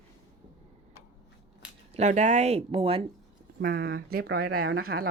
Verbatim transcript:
เราได้ม้วนมาเรียบร้อยแล้วนะคะ